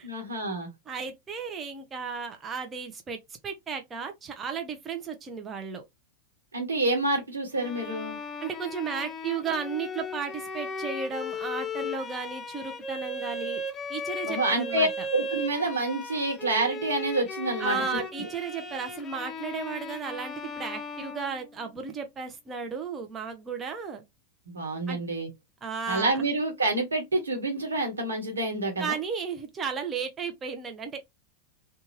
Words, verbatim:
ఆహా! అయితే ఇంకా అది స్పెట్స్ పెట్టాక చాలా డిఫరెన్స్ వచ్చింది వాళ్ళలో. అంటే ఏ మార్పు చూసారు మీరు? అంటే కొంచెం యాక్టివ్‌గా అన్నిట్లో పార్టిసిపేట్ చేయడం, ఆటల్లో గాని, చురుకుతనం గాని టీచరే ఓహో! అంటే చెప్పారనమాట. చదువు మీద మంచి క్లారిటీ ఆ! అనేదొచ్చిందనమాట చూసి. టీచరే చెప్పారు. అసలు మాట్లాడేవాడు గాదు. అలాంటిది ఇప్పుడు యాక్టివ్‌గా కబుర్లు చెప్పేస్తున్నాడు మాకు గూడా. అన్ బావుందండి. అలా ఆహ్, మీరు కనిపెట్టి చూపించడం ఎంత మంచిదయిందో కదా! కానీ చాలా లేట్ అయిపోయిందండి. అంటే